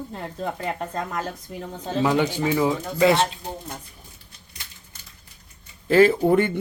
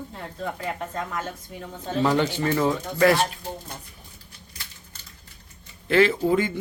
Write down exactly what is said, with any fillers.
અડધો આપણે આ પાસે મહાલક્ષ્મીનો મસાલો, મહાલક્ષ્મીનો બેસ્ટ, બહુ મસ્ત એ ઓરિજિનલ